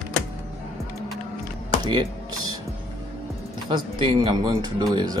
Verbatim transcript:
create. The first thing I'm going to do is